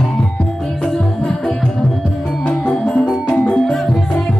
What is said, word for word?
(no speech)